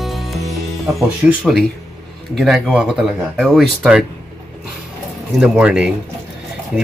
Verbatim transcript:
Tapos usually, ginagawa ko talaga, I always start in the morning. Hindi